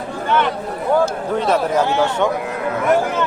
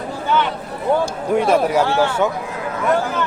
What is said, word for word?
দুই দাঁতের গাভী দর্শক।